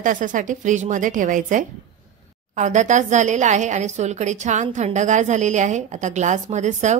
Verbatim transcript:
तासासाठी फ्रीजमध्ये ठेवायचं आहे। अर्धा तास झालेला आहे आणि सोलकढी छान थंडगार झालेली आहे। आता ग्लासमध्ये सर्व